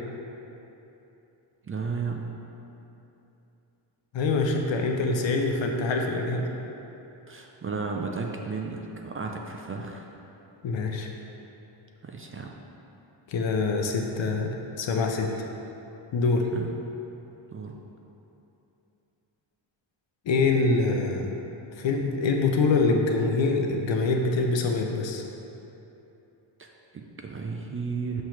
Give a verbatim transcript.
نعم. ايوه، مش انت انت اللي سائلني فانت عارف الاجابه. ما انا بتأكد منك، وقعتك في الفخ. ماشي. ماشي يا عم. كده ستة سبعة ستة. دوري. حلو. دور. ايه ال فين ايه البطولة اللي الجماهير الجماهير بتلبس ابيض بس؟ الجماهير